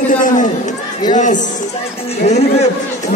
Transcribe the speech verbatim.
Yes, very good.